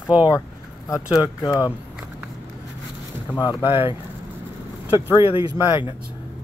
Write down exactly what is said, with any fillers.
far. I took, um, come out of the bag, took three of these magnets.